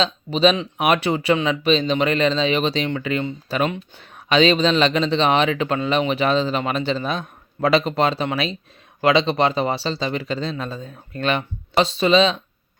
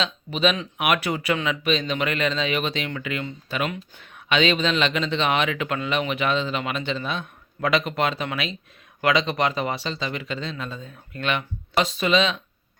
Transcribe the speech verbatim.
புதன் ஆட்சி உச்சம் நட்பு இந்த முறையில் இருந்தால் யோகத்தையும் வெற்றியும் தரும். அதே புதன் லக்னத்துக்கு ஆறு எட்டு பண்ணல உங்கள் ஜாதகத்தில் மறைஞ்சிருந்தா வடக்கு பார்த்த மனை வடக்கு பார்த்த வாசல் தவிர்க்கிறது நல்லது. ஓகேங்களா. வாஸ்துல